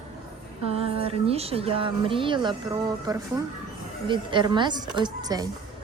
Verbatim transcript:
А раніше я мріяла про парфум від Hermes, ось цей.